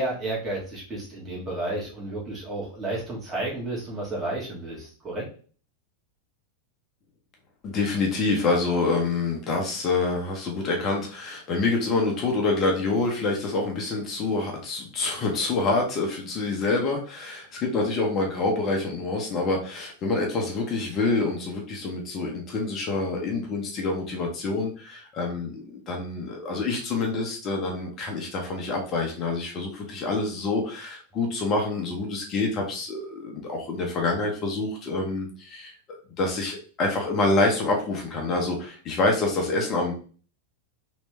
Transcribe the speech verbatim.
ehrgeizig bist in dem Bereich und wirklich auch Leistung zeigen willst und was erreichen willst, korrekt? Definitiv, also ähm, das äh, hast du gut erkannt. Bei mir gibt es immer nur Tod oder Gladiol, vielleicht ist das auch ein bisschen zu, ha- zu, zu, zu hart äh, für zu sich selber. Es gibt natürlich auch mal Graubereiche und Nuancen, aber wenn man etwas wirklich will und so wirklich so mit so intrinsischer, inbrünstiger Motivation, ähm, dann, also ich zumindest, äh, dann kann ich davon nicht abweichen. Also ich versuche wirklich alles so gut zu machen, so gut es geht, habe es äh, auch in der Vergangenheit versucht. Ähm, dass ich einfach immer Leistung abrufen kann. Also ich weiß, dass das Essen am